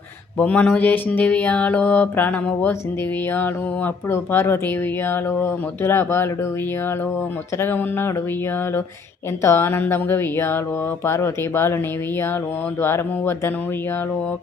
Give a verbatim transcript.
బొమ్మను చేసింది ఉయ్యాలో, ప్రాణము పోసింది ఉయ్యాలో. అప్పుడు పార్వతి ఉయ్యాలో, ముద్దుల బాలుడు ఉయ్యాలో, ముచ్చటగా ఉన్నాడు ఉయ్యాలో, ఎంతో ఆనందంగా ఉయ్యాలో. పార్వతి బాలుని ఉయ్యాలో, ద్వారము వద్దను ఉయ్యాలో.